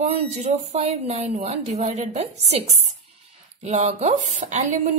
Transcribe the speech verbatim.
zero point zero five nine one divided by six. Log of aluminum